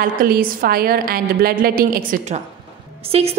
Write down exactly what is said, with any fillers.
alkalis, fire and bloodletting, et cetera. Sixth